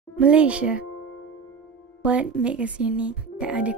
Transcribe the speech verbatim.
Malaysia. What makes us unique tak ada